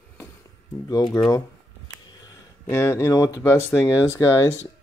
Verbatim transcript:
Go, girl. And you know what the best thing is, guys?